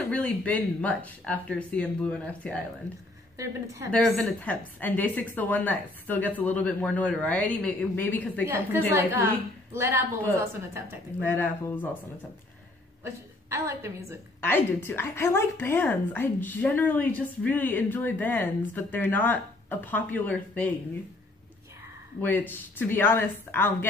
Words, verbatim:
hasn't really been much after C N Blue and F T Island. There have been attempts. There have been attempts, and Day six the one that still gets a little bit more notoriety, maybe because they yeah, come from J Y P. Like, um, Lead Apple was also an attempt, technically. Lead Apple was also an attempt. Which, I like their music. I do too. I, I like bands. I generally just really enjoy bands, but they're not a popular thing. Yeah. Which, to be honest, I don't get.